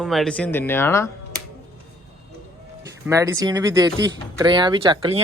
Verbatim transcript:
Medicine ਦਿੰਨੇ ਆ ਹਨਾ। ਮੈਡੀਸਿਨ ਵੀ ਦੇਤੀ, ਟਰੇਆਂ ਵੀ ਚੱਕ ਲੀਆਂ।